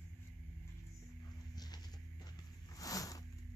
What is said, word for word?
(no speech)